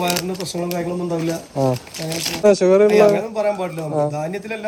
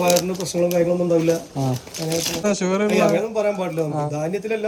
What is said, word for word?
വയറിന് പ്രശ്നങ്ങളും കാര്യങ്ങളൊന്നും ഉണ്ടാവില്ല. പറയാൻ പാടില്ല. ധാന്യത്തിലല്ല